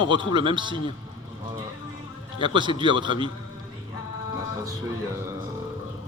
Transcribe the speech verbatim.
On retrouve le même signe. Voilà. Et à quoi c'est dû à votre avis? Parce qu'il y a...